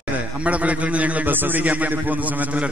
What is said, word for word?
അമ്മയുടെ വീട്ടിൽ നിന്ന് ഞങ്ങൾ ബസ് പിടിക്കാൻ വേണ്ടി പോകുന്ന സമയത്ത്